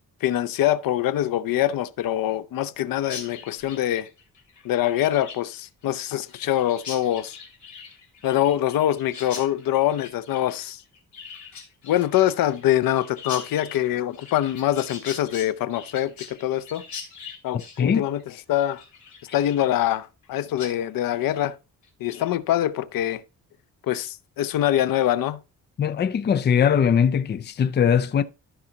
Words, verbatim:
financiada por grandes gobiernos, pero más que nada en la cuestión de, de la guerra, pues no sé si has escuchado los nuevos, los nuevos, los nuevos microdrones, las nuevas, bueno, toda esta de nanotecnología que ocupan más las empresas de farmacéutica, todo esto, aunque Sí, últimamente se está, está yendo a la, a esto de, de la guerra, y está muy padre porque, pues, es un área nueva, ¿no? bueno, hay que considerar obviamente que si tú te das cuenta,